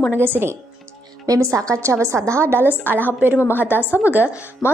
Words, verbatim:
මුණ ගැසිනි. මෙම සාකච්ඡාව සඳහා ඩලස් අලහප්පෙරුම මහතා සමග